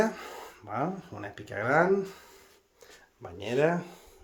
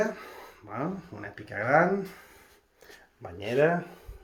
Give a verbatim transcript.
Val? Una èpica gran, banyera,